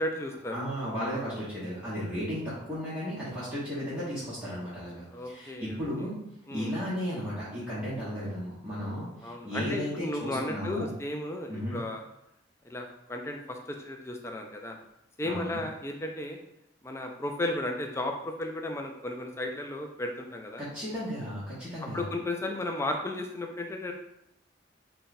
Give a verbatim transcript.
ఎక్కడ ఆ! చూస్తారు? వాళ్ళదే ఫస్టొచ్చేది. అది రేటింగ్ తక్కువున్నా గాని, అది ఫస్టొచ్చే విధంగా తీసుకొస్తారనమాట అలాగా. ఓకే. ఇప్పుడు ఓకే. హ్మ్. ఇలానే అనమాట ఈ కంటెంట్ అల్గారిథము. మనం అవును. అంటే ఇప్పుడు ఏదైతే నువ్వు నువ్వన్నట్టు చూస్తున్నామో సేమ్ హుహు. ఇప్పుడు ఆహ్, ఇలా కంటెంట్ ఫస్ట్ వచ్చేటట్టు చూస్తారన్నారు కదా! సేమ్ అలా అవును. ఏంటంటే మన ప్రొఫైల్ గూడా అంటే జాబ్ ప్రొఫైల్ గూడా మనం కొన్ని కొన్ని సైట్‌లలో పెడుతుంటాం గదా! ఖచ్చితంగా. ఖచ్చితంగా. అప్పుడు కొన్ని కొన్ని సార్లు మనం మార్పులు చేస్తున్నప్పుడు ఏంటంటే